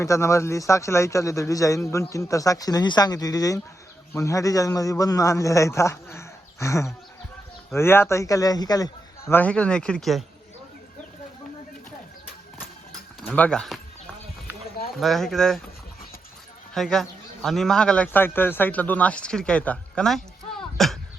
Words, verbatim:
मित्रांनो बसली. साक्षीला विचारली होती डिझाईन दोन तीन, तर साक्षीने ही सांगितली डिझाईन, म्हणून ह्या डिझाईनमध्ये बनवून आणलेला आहे आता. आता हिकाले हिकाले बघा, इकडे नाही खिडकी आहे बघा बघा इकडे आहे का. आणि महागाला साईड साईडला दोन अशीच खिडकी आहेत का नाही.